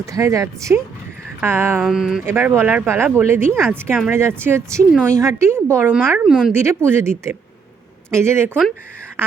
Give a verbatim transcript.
কোথায় যাচ্ছি এবার বলার পালা, বলে দিই। আজকে আমরা যাচ্ছি হচ্ছি নৈহাটি বড়মার মন্দিরে পুজো দিতে। এই যে দেখুন